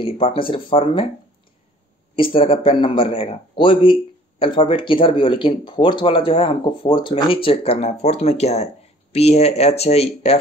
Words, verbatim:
Partnership firm में इस तरह का पैन नंबर रहेगा। कोई भी अल्फ़ाबेट किधर भी हो, लेकिन फोर्थ वाला जो है हमको फोर्थ में ही चेक करना है। फोर्थ में क्या है, पी है, एच है, एफ